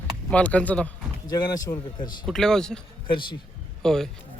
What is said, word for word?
मालकांचं नाव जगन्नाथ शिवणकर खर्शी. कुठल्या गावचे? खर्शी. होय.